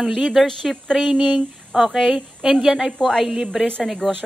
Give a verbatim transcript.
leadership training, okay? And yan ay po ay libre sa negosyo.